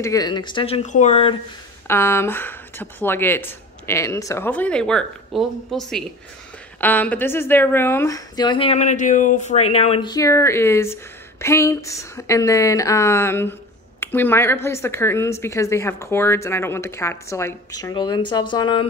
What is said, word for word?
to get an extension cord um, to plug it in. So hopefully they work. We'll, we'll see. Um, but this is their room. The only thing I'm gonna do for right now in here is paint, and then um, we might replace the curtains because they have cords and I don't want the cats to like strangle themselves on them.